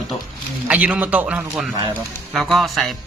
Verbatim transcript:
โตะอายิโนโมโตะนะครับทุกคนแล้วก็ใส่